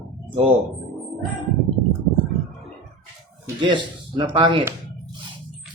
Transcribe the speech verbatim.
Oh. Yes, na pangit.